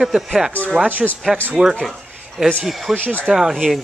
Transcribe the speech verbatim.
Look at the pecs. Watch his pecs working. As he pushes down, he